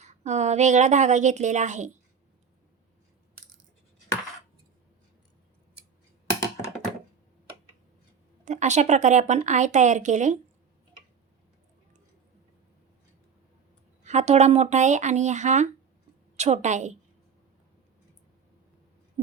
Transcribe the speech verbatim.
वेगळा धागा घेतलेला आहे. तर अशा प्रकारे आपण आय तयार केले. हा थोडा मोठा आहे आणि हा छोटा आहे.